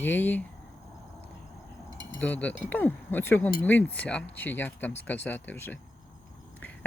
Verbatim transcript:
цієї, до, до ну, оцього млинця, чи як там сказати вже.